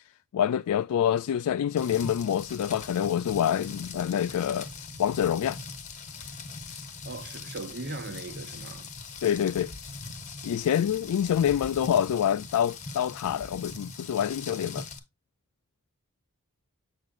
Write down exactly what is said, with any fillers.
玩的比较多，就像英雄联盟模式的话，可能我是玩呃那个王者荣耀。哦，是手机上的那个是吗？对对对，以前英雄联盟的话，我是玩刀刀塔的，我不不是玩英雄联盟。